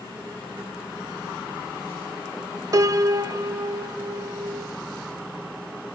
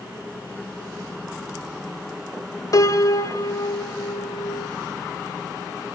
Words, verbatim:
(no speech)